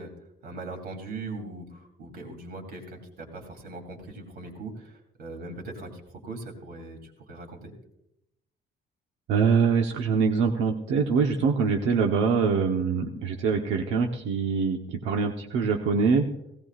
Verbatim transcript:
un malentendu ou ou quel ou du moins quelqu'un qui t'a pas forcément compris du premier coup, heu, même peut-être un quiproquo, ça pourrait tu pourrais raconter? Heu, est-ce que j'ai un exemple en tête? Ouais, justement, quand j'étais là-bas, hem, j'étais avec quelqu'un qui qui parlait un petit peu japonais